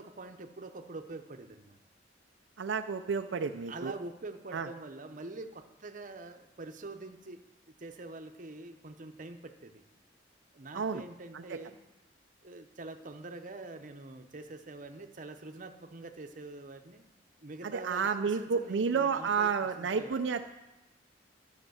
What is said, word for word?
ఒక పాయింట్ ఎప్పుడొకప్పుడు ఉపయోగపడేదండి నాకు. అలాగ ఉపయోగపడేది మీకు. అలా ఉపయోగపడడం వల్ల మళ్ళీ కొత్తగా పరిశోధించి చేసే వాళ్ళకి కొంచెం టైం పట్టేది. నాకేంటంటే చాలా తొందరగా నేను చేసేసేవాడిని, చాలా సృజనాత్మకంగా చేసేవాడిని. అదే మిగతా మీకు మీలో ఆ నైపుణ్య